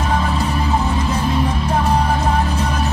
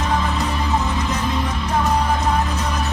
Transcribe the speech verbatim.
(no speech)